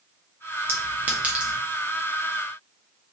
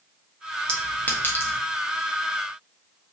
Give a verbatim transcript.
(no speech)